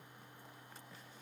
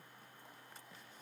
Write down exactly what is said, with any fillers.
(no speech)